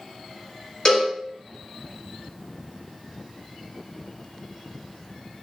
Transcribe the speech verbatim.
(no speech)